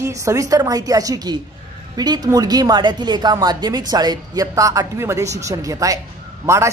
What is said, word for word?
सविस्तर माहिती अशी की पीडित मुलगी माढ्यातील एका माध्यमिक शाळेत इयत्ता आठवी मध्ये शिक्षण घेत आहे। माढा